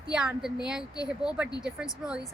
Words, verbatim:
ਧਿਆਨ ਦਿੰਦੇ ਹਾਂ, ਕਿਸੇ ਬਹੁਤ ਵੱਡੀ ਡਿਫਰੈਂਸ ਬਣਾਉਣ ਦੀ